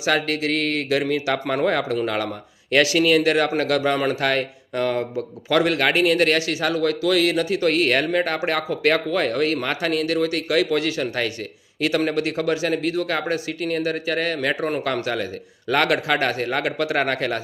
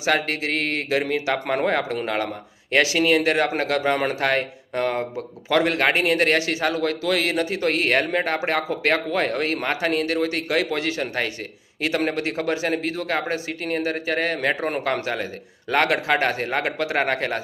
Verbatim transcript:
સાત ડિગ્રી ગરમી તાપમાન હોય આપણે ઉનાળામાં, એસીની અંદર આપણે ગભરામણ થાય, ફોર વ્હીલ ગાડીની અંદર એસી ચાલુ હોય તો એ નથી, તો એ હેલ્મેટ આપણે આખો પેક હોય, હવે એ માથાની અંદર હોય તો એ કઈ પોઝિશન થાય છે એ તમને બધી ખબર છે. અને બીજું કે આપણે સિટીની અંદર અત્યારે મેટ્રોનું કામ ચાલે છે, લાગડ ખાડા છે, લાગડ પતરા નાખેલા છે.